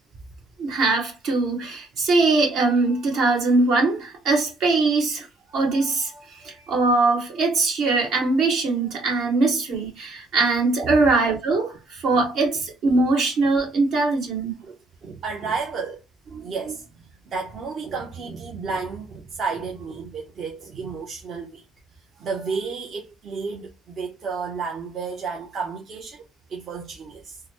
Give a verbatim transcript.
Have to say um, two thousand one, A Space Odyssey of its sheer ambition and mystery, and Arrival for its emotional intelligence. Arrival. Yes, that movie completely blindsided me with its emotional weight. The way it played with uh, language and communication, it was genius.